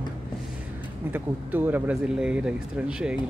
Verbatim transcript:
muita cultura brasileira e estrangeira.